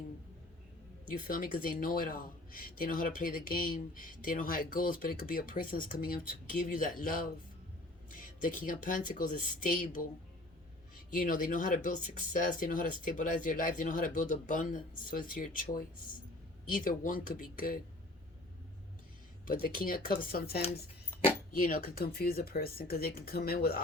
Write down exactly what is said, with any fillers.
You feel me? Because they know it all. They know how to play the game. They know how it goes. But it could be a person that's coming in to give you that love. The King of Pentacles is stable. You know, they know how to build success. They know how to stabilize their life. They know how to build abundance. So it's your choice. Either one could be good. But the King of Cups sometimes, you know, can confuse a person because they can come in with